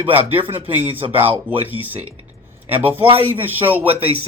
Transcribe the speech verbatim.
People have different opinions about what he said. And before I even show what they said,